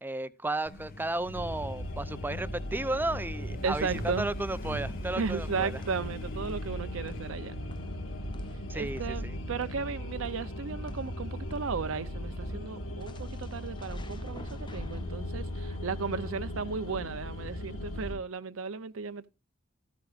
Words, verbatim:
eh, cada, cada uno para su país respectivo, ¿no? Y a visitar todo lo que uno pueda. Todo lo que uno Exactamente, pueda. todo lo que uno quiere hacer allá. Sí, este, sí, sí. Pero Kevin, mira, ya estoy viendo como que un poquito la hora y se me está haciendo un poquito tarde para un compromiso que tengo. Entonces, la conversación está muy buena, déjame decirte, pero lamentablemente ya me